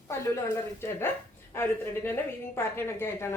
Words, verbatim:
പല്ലുവിൽ നല്ല റിച്ച് ആയിട്ട് ആ ഒരു ത്രെഡിന് തന്നെ വീവിങ് പാറ്റേൺ ഒക്കെ ആയിട്ടാണ്